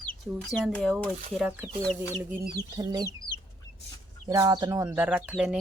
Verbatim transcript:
ਚੂਚਿਆਂ ਦੇ ਉਹ ਇੱਥੇ ਰੱਖਤੇ ਆ ਵੇਲਗਿਰੀ ਹੀ ਥੱਲੇ ਰਾਤ ਨੂੰ ਅੰਦਰ ਰੱਖ ਲੈਨੇ